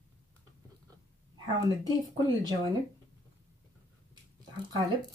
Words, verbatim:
نحاول نديه في كل الجوانب تاع القالب.